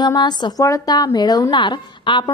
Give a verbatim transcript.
સફળતા મેળવનાર આપણો